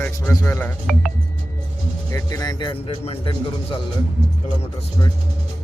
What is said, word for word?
एक्सप्रेसवेला आहे. Eighty ninety hundred maintain करून चाललो आहे किलोमीटर स्पीड.